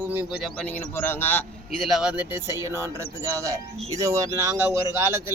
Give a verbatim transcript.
பூமி பூஜை பண்ணிக்கின்னு போகிறாங்க. இதில் வந்துட்டு செய்யணுன்றதுக்காக இது ஒரு நாங்கள் ஒரு காலத்தில்